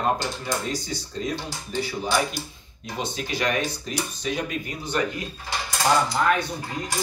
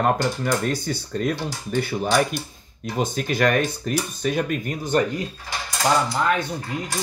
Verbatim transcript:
canal pela primeira vez, se inscrevam, deixem o like. E você que já é inscrito, seja bem-vindos aí para mais um vídeo